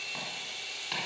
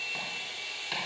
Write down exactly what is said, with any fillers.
(no speech)